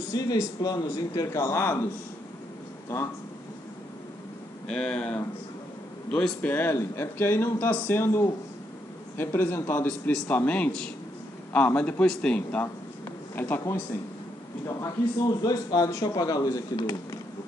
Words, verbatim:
Possíveis planos intercalados, tá? É, dois P L, é porque aí não está sendo representado explicitamente. Ah, mas depois tem, tá? Aí tá com e sem. Então, aqui são os dois... Ah, deixa eu apagar a luz aqui do...